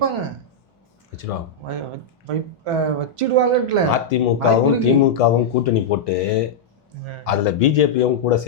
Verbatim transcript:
வச்சிடுவாங்க. அதிமுகவும் திமுகவும் கூட்டணி போட்டு அதுல பிஜேபியும் கூட